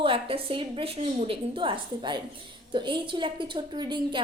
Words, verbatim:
একটা সেলিব্রেশনের মুডে কিন্তু আসতে পারেন। তো এই ছিল একটি ছোট্ট রিডিং।